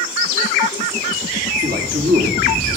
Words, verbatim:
You like to rule.